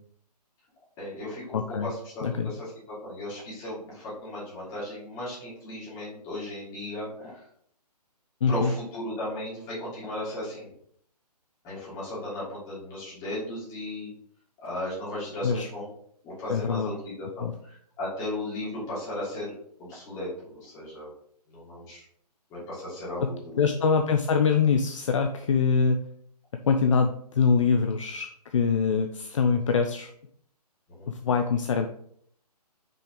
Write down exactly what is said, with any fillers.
É, eu fico um Ok, pouco assustado ok. com essa situação e acho que isso é de facto uma desvantagem, mas que infelizmente hoje em dia, para o Uhum. futuro também vai continuar a ser assim. A informação está na ponta dos nossos dedos e as novas Pois, gerações vão vão é fazer mais a verdade, utilização, concordo. até o livro passar a ser obsoleto, ou seja, não vamos vai passar a ser algo Eu de estava a pensar mesmo nisso. Será que a quantidade de livros que são impressos uhum. vai começar a